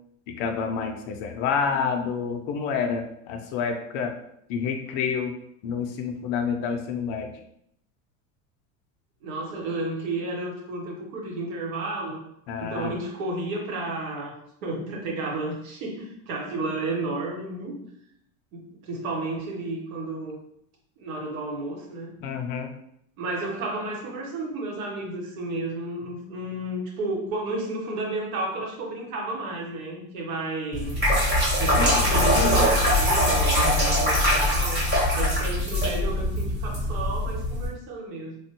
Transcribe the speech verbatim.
Ficava mais reservado? Como era a sua época de recreio no ensino fundamental e ensino médio? Nossa, eu lembro que era tipo um tempo curto de intervalo, então a Ah, gente corria pra, pra pegar lanche, que a fila era enorme, viu? Principalmente ali quando na hora do almoço, né? uhum. Mas eu ficava mais conversando com meus amigos assim mesmo, num- num- tipo, co- no ensino fundamental, que eu acho que eu brincava mais, né? Que vai, vai crescendo, vai aprendendo, vai fazendo as coisas. Mas tipo, a gente no médio eu lembro que a gente ficava só mais conversando mesmo.